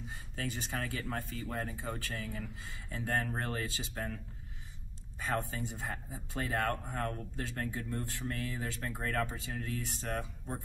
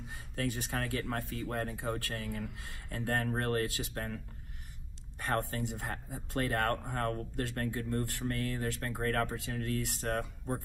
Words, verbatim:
things, just kind of getting my feet wet and coaching, and and then really it's just been how things have, ha have played out, how there's been good moves for me. There's been great opportunities to work